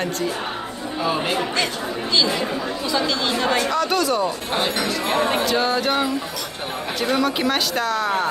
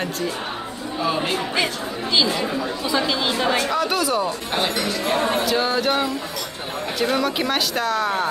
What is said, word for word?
感じ。え、いいの？お先にいただいて。あ、どうぞ。じゃじゃん。自分も来ました。